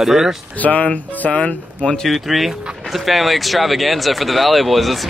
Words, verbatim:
First, son, son, one, two, three. It's a family extravaganza for the Valley Boys. Let's